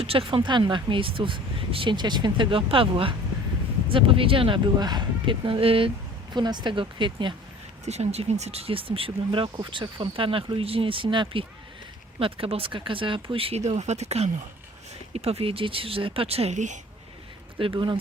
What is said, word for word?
W Trzech Fontannach, miejscu ścięcia świętego Pawła, zapowiedziana była dwunastego kwietnia w tysiąc dziewięćset trzydziestym siódmym roku w Trzech Fontannach. Luigini Sinapi, Matka Boska, kazała pójść do Watykanu i powiedzieć, że Pacelli, który był